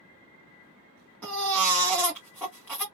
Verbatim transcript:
(no speech)